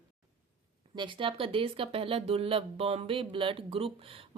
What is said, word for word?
next है आपका देश का पहला दुर्लभ बॉम्बे ब्लड ग्रुप